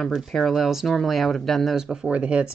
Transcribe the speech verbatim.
numbered parallels. Normally I would have done those before the hits,